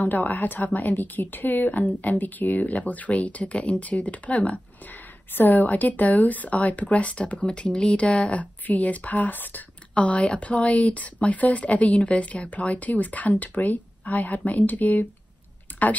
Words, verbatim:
found out I had to have my N V Q two and N V Q level three to get into the diploma. So I did those. I progressed to become a team leader. A few years passed. I applied, my first ever university I applied to was Canterbury. I had my interview. I actually